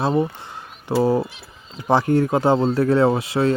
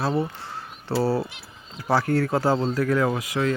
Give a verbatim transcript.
থামো। তো পাখির কথা বলতে গেলে অবশ্যই